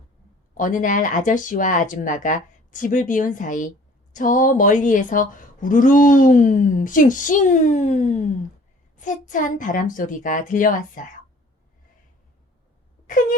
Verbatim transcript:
어느 날 아저씨와 아줌마가 집을 비운 사이 저 멀리에서 우르릉 싱싱 세찬 바람소리가 들려왔어요. 큰일